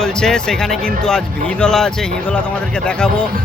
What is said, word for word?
চলছে, সেখানে কিন্তু আজ হিঁদোলা আছে, হিঁদোলা তোমাদেরকে দেখাবো।